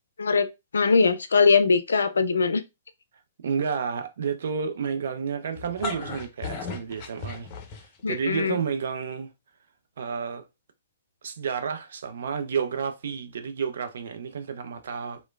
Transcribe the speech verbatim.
Ngerek nganu ya, sekalian BK apa gimana? Enggak, dia tuh megangnya kan kami kan jurusan I P S nih di S M A nih. Jadi dia tuh Mhm. megang eee, sejarah sama geografi. Jadi geografinya ini kan kena mata